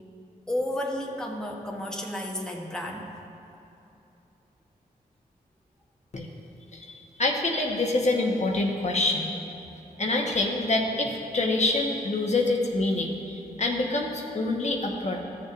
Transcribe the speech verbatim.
overly com- commercialized like brand. I feel like this is an important question. And I think that if tradition loses its meaning and becomes only a product,